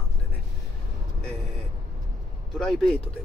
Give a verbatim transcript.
なんでね、えー、プライベートで